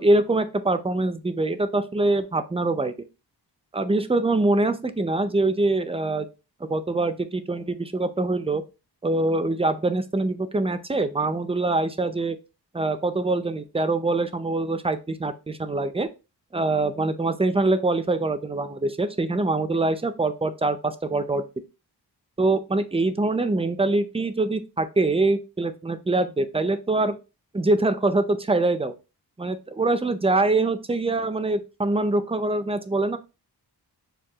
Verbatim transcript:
এরকম একটা পারফরমেন্স দিবে, এটা তো আসলে ভাবনারও বাইরে। আর বিশেষ করে তোমার মনে আছে কিনা যে ওই যে আহ, গতবার যে টি টোয়েন্টি বিশ্বকাপটা হইলো, আহ, ওই যে আফগানিস্তানের বিপক্ষে ম্যাচে মাহমুদুল্লাহ আইসা যে আহ, কত বল জানি, তেরো বলে সম্ভবত সাঁইত্রিশ না আটত্রিশ রান লাগে, আহ, মানে তোমার সেমিফাইনালে কোয়ালিফাই করার জন্য বাংলাদেশের, সেইখানে মাহমুদুল্লাহ আইসা পরপর চার পাঁচটা বল ডট দিল। তো মানে এই ধরনের মেন্টালিটি যদি থাকে প্লে- মানে প্লেয়ারদের, তাইলে তো আর জেতার কথা তো ছাইড়াই দাও। মানে ওরা আসলে যায় হচ্ছে গিয়া মানে সম্মান রক্ষা করার ম্যাচ বলে না।